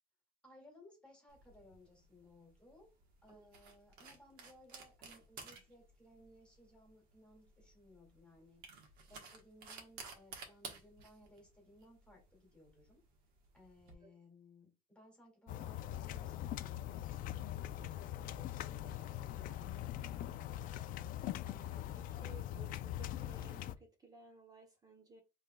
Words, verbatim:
Ayrılığımız beş ay kadar öncesinde oldu. Eee, ama ben böyle, hani, uzun etkilerini yaşayacağımı inan hiç düşünmüyordum. Yani beklediğimden, eee, planladığımdan ya da istediğimden farklı gidiyor durum. Emm, ben sanki böyle arkadaşlarımla Bu kadar çok etkileyen olay sence